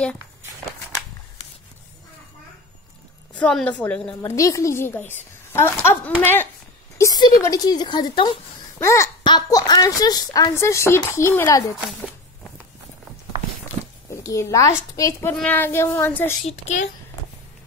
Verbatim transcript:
From the following number, देख लीजिए guys. अब अब मैं इससे भी बड़ी चीज दिखा देता हूँ, मैं आपको आंसर आंसर शीट ही मिला देता हूँ। देखिए लास्ट पेज पर मैं आ गया हूँ आंसर शीट के।